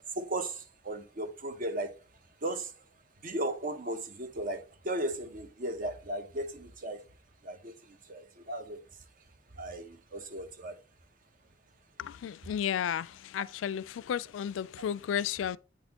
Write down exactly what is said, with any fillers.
focus on your progress. Like just be your own motivator. Like tell yourself that yes, that you are getting it right, you are getting it right. So that's what I also want to add. Yeah, actually focus on the progress you're